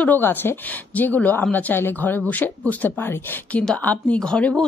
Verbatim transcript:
রোগ আছে যেগুলো আমরা চাইলে ঘরে বসে বুঝতে পারি, কিন্তু আপনি ঘরে